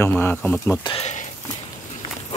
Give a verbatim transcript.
Mga kamot-mot.